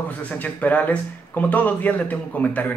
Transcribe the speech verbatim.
José Sánchez Perales. Como todos los días le tengo un comentario